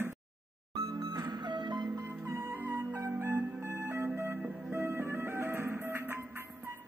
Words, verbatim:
(no speech)